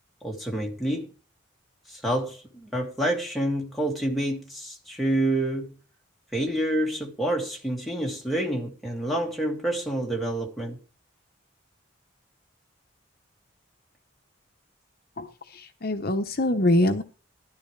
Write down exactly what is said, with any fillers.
Ultimately, self reflection cultivates through failure supports continuous learning and long term personal development. I've also real